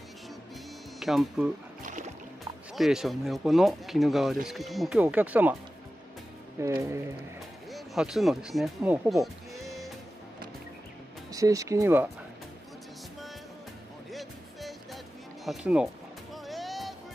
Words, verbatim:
キャンプステーションの横の鬼怒川ですけども、今日お客様、えー、初のですね、もうほぼ正式には初の